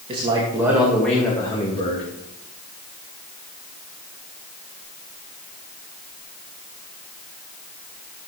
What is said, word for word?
It's like blood on the wing of a hummingbird.